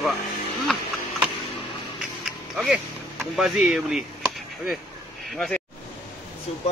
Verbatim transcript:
Hmm. Okey, Mumbazir beli. Okey. Terima kasih. Super.